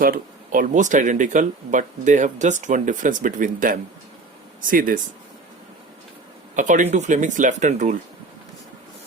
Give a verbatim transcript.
are almost identical, but they have just one difference between them. See this. According to Fleming's left-hand rule,